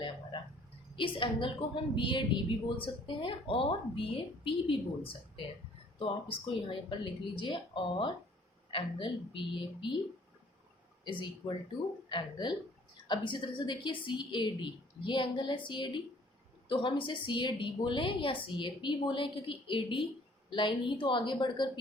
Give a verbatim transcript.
है हमारा। इस एंगल को हम बी ए डी भी बोल सकते हैं और बी ए पी भी बोल सकते हैं। तो आप इसको यहाँ पर लिख लीजिए, और angle B A P is equal to angle, अब इसी तरह से देखिए सी ए डी, ये एंगल है सी ए डी, तो हम इसे सी ए डी बोलें या सी ए पी बोलें, क्योंकि ए डी लाइन ही तो आगे बढ़कर